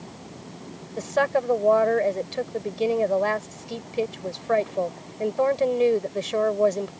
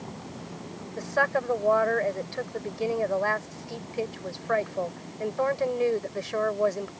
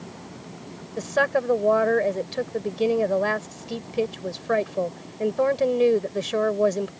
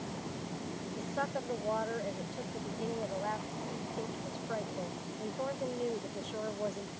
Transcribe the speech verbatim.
The suck of the water as it took the beginning of the last steep pitch was frightful, and Thornton knew that the shore was impossible.